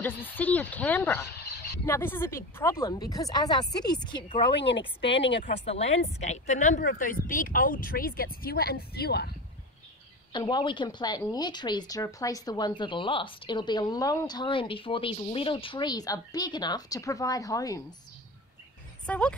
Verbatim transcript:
as the city of Canberra. Now this is a big problem because as our cities keep growing and expanding across the landscape, the number of those big old trees gets fewer and fewer. And while we can plant new trees to replace the ones that are lost, it'll be a long time before these little trees are big enough to provide homes. So what